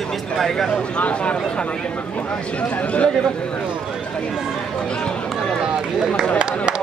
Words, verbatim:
Ini